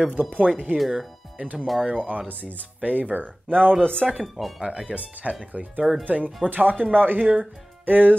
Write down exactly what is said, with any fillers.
give the point here into Mario Odyssey's favor. Now the second, well, I, I guess technically third thing we're talking about here is